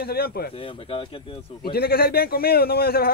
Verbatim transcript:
Piensa bien, pues. Sí, hombre, cada quien tiene su fuerza. Y tiene que ser bien comido, no voy a hacer